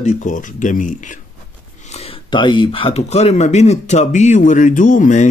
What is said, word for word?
ديكور جميل. طيب هتقارن ما بين التابي والريدو.